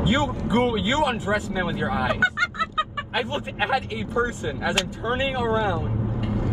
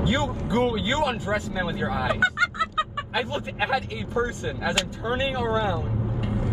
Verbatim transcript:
You go, you undressing them with your eyes. I've looked at a person as I'm turning around.